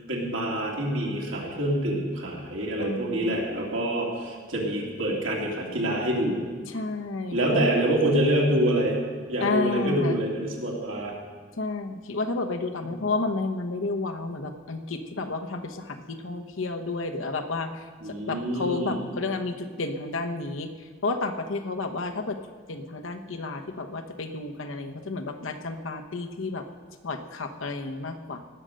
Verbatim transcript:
เป็นบาร์ที่มีขายเครื่องดื่มขายอะไรพวกนี้แหละ แล้วก็จะมีเปิดการแข่งขันกีฬาให้ดู ใช่ แล้วแต่เลยว่าคุณจะเลือกดูอะไร อยาอกดูอะไรก็ดูเลา ยในสปอร์ตบาร์ ใช่ คิดว่าถ้าเกิดไปดูต่างประเทศ เพราะว่ามันไม่ มันไม่ได้ว้าวเหมือนแบบอังกฤษที่แบบว่าทำเป็นสถานที่ท่องเที่ยวด้วย หรือแบบว่า อืส แบบเขาแบบ เขาเรียกม ว่ามีจุดเด่นทางด้านนี้ เพราะว่าต่างประเทศเขาแบบว่าถ้าเกิดจุดเด่นทางด้านกีฬาที่แบบว่าจะไปดูกัน อะไรอย่างงี้ เขาจะเหมือนแบบนัดกันปาร์ตีที่แบบสปอร์ตคลับ อะไรอย่างงี้มากกว่า